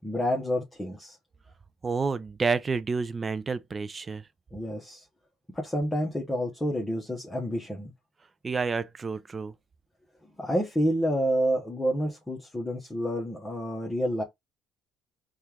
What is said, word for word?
brands or things. Oh, that reduce mental pressure. Yes, but sometimes it also reduces ambition. Yeah, yeah, true, true. I feel uh, government school students learn uh, real life